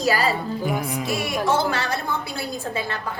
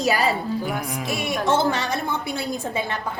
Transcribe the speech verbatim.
yan. Mm-hmm. Eh, oo, ma'am. Alam mga Pinoy minsan dahil napaka